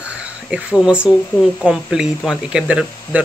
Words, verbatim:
Ik voel me zo gewoon compleet, want ik heb er, er